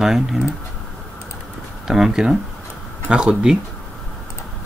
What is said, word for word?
هنا تمام كده. هاخد دي